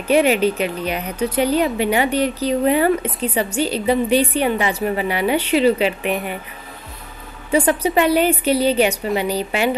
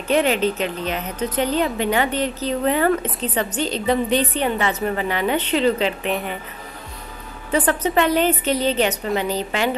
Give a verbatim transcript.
के रेडी कर लिया है। तो चलिए अब बिना देर किए हुए हम इसकी सब्जी एकदम देसी अंदाज में बनाना शुरू करते हैं। तो सबसे पहले इसके लिए गैस पे मैंने ये पैन